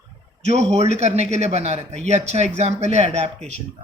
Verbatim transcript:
जो होल्ड करने के लिए बना रहता है। ये अच्छा एग्जाम्पल है एडेप्टेशन का।